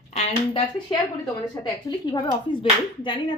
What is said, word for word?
and আজকে share করি তোমাদের সাথে অ্যাকচুয়ালি কীভাবে অফিস বেরোই জানি না